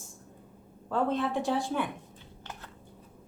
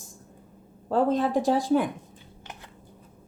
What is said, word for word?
Well, we have the Judgment.